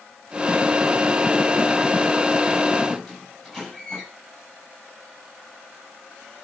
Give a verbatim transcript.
(no speech)